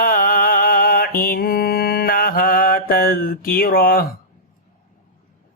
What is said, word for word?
إنها تذكرة